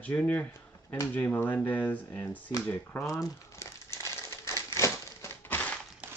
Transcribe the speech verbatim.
Junior, M J Melendez, and C J Cron.